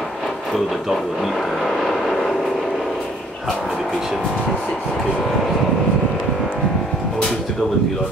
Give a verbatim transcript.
So the dog will need the heart medication. Okay. 我就这个问题了。